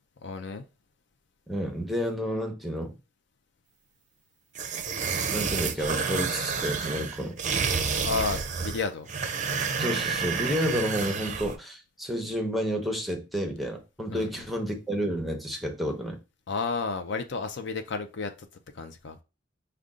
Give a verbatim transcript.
ああね。うん。で、あの、なんていうのなんていうんだっけ、あの、ゴルフつくやつもう一個の。ああ、ビリヤード。そうそうそう。ビリヤードの方も本当、そういう順番に落としてって、みたいな。本当にうん。基本的なルールのやつしかやったことない。ああ、割と遊びで軽くやっとったって感じか。